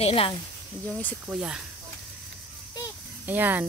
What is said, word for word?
Ayan lang, yung si kuya. Ayan.